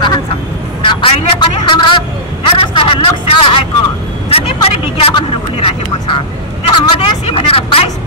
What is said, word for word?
चाहन्छ र अहिले पनि हाम्रो हेर्नुहोस् न लोक सेवा आयोगको जति पनि विज्ञापनहरू खुलिराखेको छ त्यहाँ मधेसी भनेर बाइस